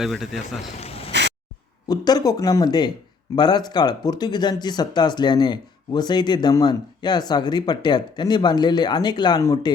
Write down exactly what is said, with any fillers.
भेटते असा. उत्तर कोकणामध्ये बराच काळ पोर्तुगीजांची सत्ता असल्याने वसई ते दमण या सागरी पट्ट्यात त्यांनी बांधलेले अनेक लहान मोठे